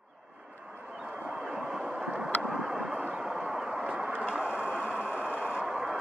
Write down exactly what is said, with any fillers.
(no speech)